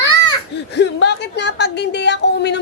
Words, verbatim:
Bakit nga pag hindi ako uminom